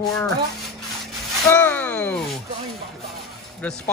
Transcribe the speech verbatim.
Four. Oh! The spot.